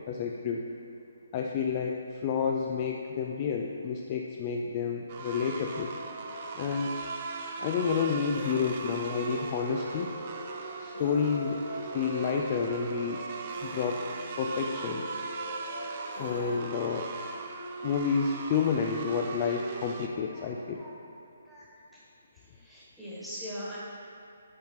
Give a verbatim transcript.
as I grew. I feel like flaws make them real, mistakes make them relatable. And I think I don't need heroes now, I need honesty. Stories feel lighter when we drop perfection, and uh, movies humanize what life complicates, I feel. Yes, yeah.